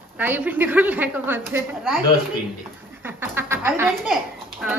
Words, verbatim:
రాగి పిండి కూడా లేకపోతే దోశ పిండి అవి రెండే